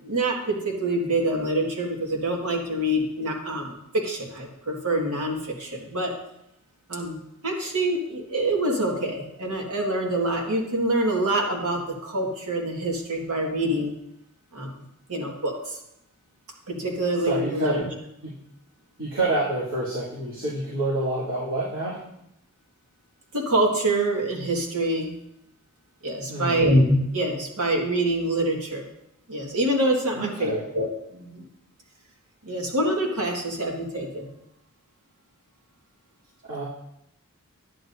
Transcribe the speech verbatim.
Not particularly big on literature because I don't like to read no- um, fiction. I prefer nonfiction. But um, actually, it was okay. And I, I learned a lot. You can learn a lot about the culture and the history by reading, um, you know, books, Sorry, particularly you kind of literature. you, you cut out there for a second. You said you could learn a lot about what now? The culture and history, yes, Mm, by yes, by reading literature. Yes, even though it's not my okay. favorite. Yes, what other classes have you taken? Uh,